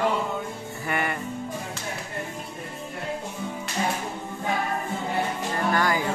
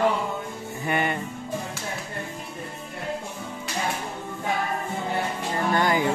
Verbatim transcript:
Uh-huh. Nice.